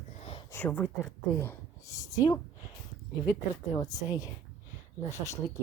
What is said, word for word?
щоб витерти стіл і витерти оцей для шашликів.